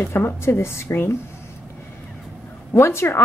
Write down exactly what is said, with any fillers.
Come up to this screen. Once you're